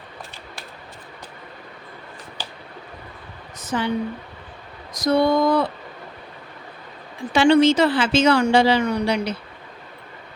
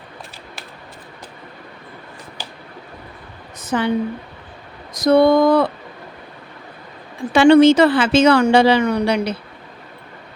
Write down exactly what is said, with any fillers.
Sun so, తను మీతో హ్యాపీగా ఉండాలని ఉందండి.